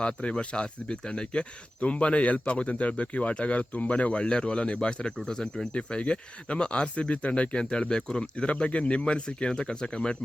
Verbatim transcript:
ಪಾತ್ರ ಈ ವರ್ಷ ಆರ್ ಸಿ ಬಿ ತಂಡಕ್ಕೆ ತುಂಬಾ ಹೆಲ್ಪ್ ಆಗುತ್ತೆ ಅಂತ ಹೇಳಬೇಕು. ಈ ಆಟಗಾರ ತುಂಬಾ ಒಳ್ಳೆ ರೋಲನ್ನು ನಿಭಾಯಿಸ್ತಾರೆ ಟೂ ತೌಸಂಡ್ ಟ್ವೆಂಟಿ ಫೈವ್ಗೆ ನಮ್ಮ ಆರ್ ಸಿ ಬಿ ತಂಡಕ್ಕೆ ಅಂತ ಹೇಳಬೇಕು. ಇದರ ಬಗ್ಗೆ ನಿಮ್ಮ ಅನಿಸಿಕೆ ಏನಂತ ಕನ್ಸ ಕಮೆಂಟ್